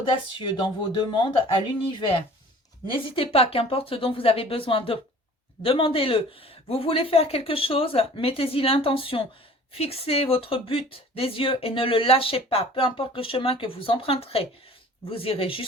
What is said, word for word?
audacieux dans vos demandes à l'univers. N'hésitez pas, qu'importe ce dont vous avez besoin, de, demandez-le. Vous voulez faire quelque chose, mettez-y l'intention. Fixez votre but des yeux et ne le lâchez pas. Peu importe le chemin que vous emprunterez, vous irez jusqu'au